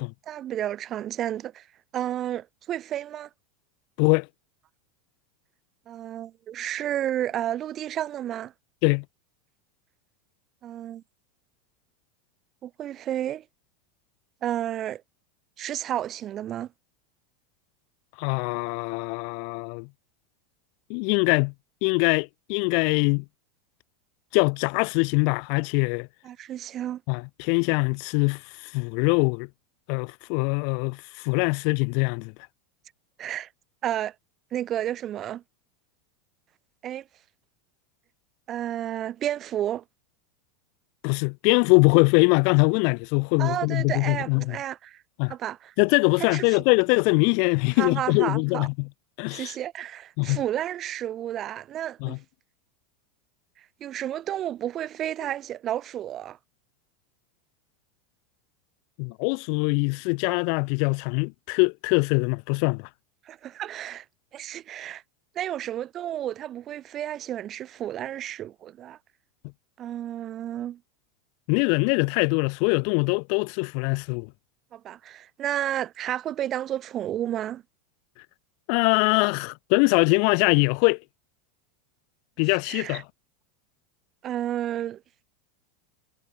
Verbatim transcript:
大比较常见的，嗯，会飞吗？不会。嗯，是呃陆地上的吗？对。嗯，不会飞。呃，是草型的吗？啊、应该应该应该叫杂食型吧，而且大师兄。啊、偏向吃腐肉，呃腐呃腐烂食品这样子的。呃，那个叫什么？哎，呃，蝙蝠。不是蝙蝠不会飞嘛？刚才问了你说会不会哦，飞，对对对，不会飞，哎呀，嗯嗯哎呀，好嗯，吧，那这个不算，这个它是腐，这个这个是明显明显好好这个不算。好好，谢谢。腐烂食物的啊，那嗯，有什么动物不会飞它？老鼠。老鼠也是加拿大比较常特特色的嘛，不算吧？那有什么动物它不会飞，还喜欢吃腐烂食物的？嗯，那个那个太多了，所有动物都都吃腐烂食物。好吧，那它会被当做宠物吗？呃，很少情况下也会，比较稀少。嗯，